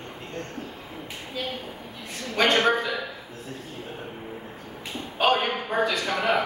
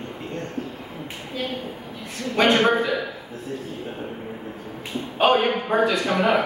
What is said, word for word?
Yeah. When's your birthday? The sixteenth of February next year. Oh, your birthday's coming up.